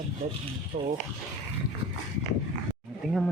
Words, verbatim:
Ito. Tingnan mo